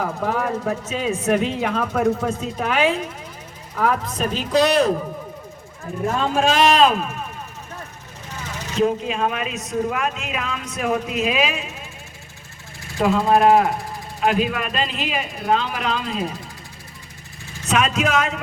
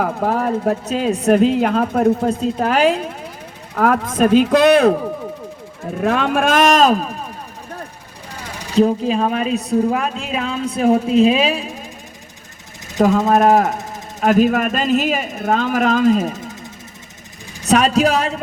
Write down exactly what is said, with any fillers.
बाल बच्चे सभी यहाँ पर उपस्थित आए, आप सभी को राम राम। क्योंकि हमारी शुरुआत ही राम से होती है तो हमारा अभिवादन ही राम राम है। साथियों, आज